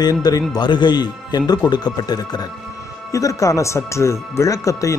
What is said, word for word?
வேந்தரின் வருகை என்று கொடுக்கப்பட்டிருக்கிறது. இதற்கான சற்று விளக்கத்தை